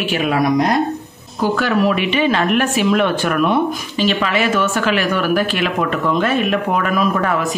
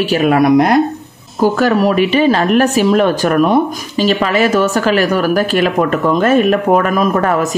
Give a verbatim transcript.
வைக்கிறலாம். நம்ம குக்கர் மூடிட்டு நல்ல சிம்மில் வச்சிடணும். நீங்கள் பழைய தோசைக்கல் எதுவும் இருந்தால் கீழே போட்டுக்கோங்க, இல்லை போடணும்னு கூட அவசியம்